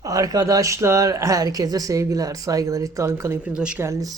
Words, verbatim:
Arkadaşlar herkese sevgiler, saygılar. İddialım kanalına hepiniz hoş geldiniz.